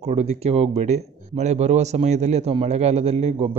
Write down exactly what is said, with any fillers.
ಕೊಡೋದಕ್ಕೆ ಹೋಗಬೇಡಿ. ಮಳೆ ಬರುವ ಸಮಯದಲ್ಲಿ ಅಥವಾ ಮಳೆಗಾಲದಲ್ಲಿ ಗೊಬ್ಬರ